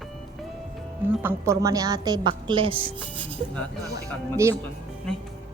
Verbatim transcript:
Hmm, pang porma ni ate, backless. Hindi.